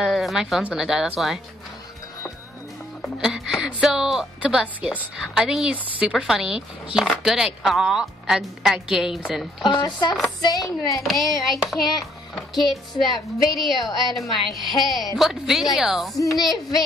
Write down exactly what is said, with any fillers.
Uh, my phone's gonna die, that's why. So, Tobuscus, I think he's super funny. He's good at aw, at, at games and he's Oh, just... stop saying that name. I can't get that video out of my head. What video? Like sniffing.